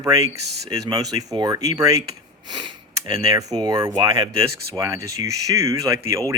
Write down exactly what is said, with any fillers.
brakes is mostly for e-brake, and therefore, why have discs? Why not just use shoes like the old